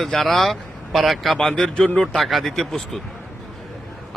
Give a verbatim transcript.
যারা ফারাক্কা বাঁধের জন্য টাকা দিতে প্রস্তুত,